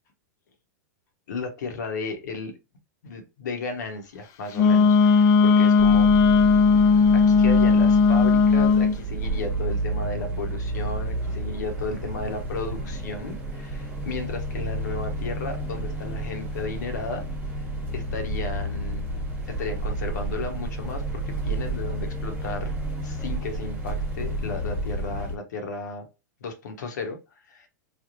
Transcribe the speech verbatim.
la tierra de, el, de, de ganancia, más o menos, porque es como, aquí quedarían las fábricas, aquí seguiría todo el tema de la polución, aquí seguiría todo el tema de la producción, mientras que en la nueva tierra, donde está la gente adinerada, estarían, estarían conservándola mucho más porque tienen de dónde explotar sin que se impacte la, la tierra, la tierra dos punto cero.